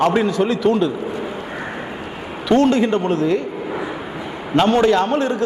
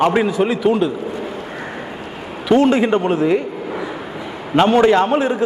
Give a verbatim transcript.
அப்படின்னு சொல்லி தூண்டுது. தூண்டுகின்ற பொழுது நம்முடைய அமல் இருக்கிற